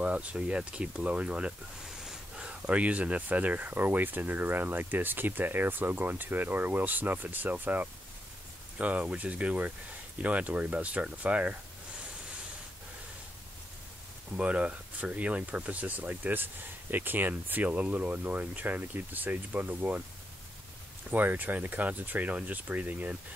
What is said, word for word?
out, so you have to keep blowing on it, or using a feather or wafting it around like this. Keep that airflow going to it, or it will snuff itself out, uh, which is good, where you don't have to worry about starting a fire. But uh, for healing purposes like this, it can feel a little annoying trying to keep the sage bundle going while you're trying to concentrate on just breathing in.